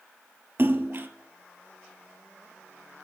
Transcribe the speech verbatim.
(no speech)